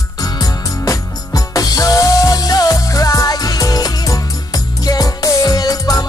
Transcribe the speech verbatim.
(no speech)